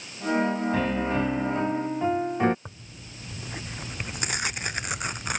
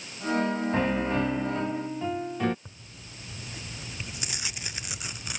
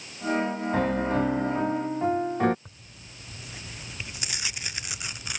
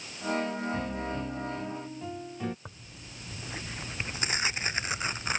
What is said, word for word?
(no speech)